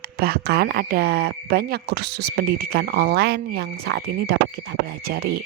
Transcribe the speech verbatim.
Bahkan ada banyak kursus pendidikan online yang saat ini dapat kita pelajari.